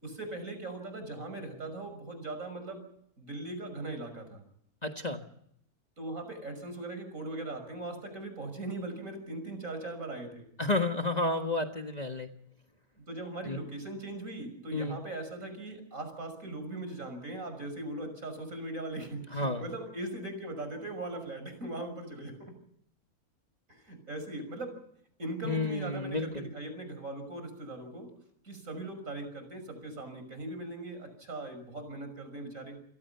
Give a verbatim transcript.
उससे पहले क्या होता था, जहाँ मैं रहता था वो बहुत ज़्यादा मतलब दिल्ली का घना इलाका था। अच्छा। तो वहाँ पे एडसेंस वगैरह के कोड वगैरह आते हैं, वो आज तक कभी पहुँचे नहीं, बल्कि मेरे तीन तीन चार चार बार आए थे। हाँ, वो आते थे पहले। तो जब हमारी जी। लोकेशन चेंज हुई, तो यहाँ पे हुँ। ऐसा था कि आस-पास के लोग भी मुझे जानते हैं। आप जैसे ही बोलो अच्छा सोशल मीडिया वाले ही हाँ। मतलब एसी देख के बता देते हैं वो वाला फ्लैट है, वहाँ ऊपर चले जाओ। ऐसे ही मतलब इनकम इतनी ज़्यादा हुँ, मैंने करके बिल्कुल। दिखाई है अपने घरवालों को और रिश्तेदारों को कि सभी लोग तारीफ़ करते हैं सबके सामने, कहीं भी मिलेंगे, अच्छा बहुत मेहनत करते हैं बेचारे।